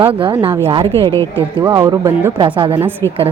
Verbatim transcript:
ಆಗ ನಾವು ಯಾರಿಗೆ ಎಡೆ ಇಟ್ಟಿರ್ತೀವೋ ಅವರು ಬಂದು ಪ್ರಸಾದನ ಸ್ವೀಕರಿಸ್ತಾರೆ.